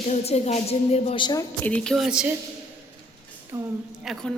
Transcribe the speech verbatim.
এটা হচ্ছে গার্জেনদের বসার, এদিকেও আছে। তো এখন